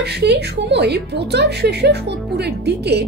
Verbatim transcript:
সেই সময় প্রচার শেষে সোদপুরের দিকে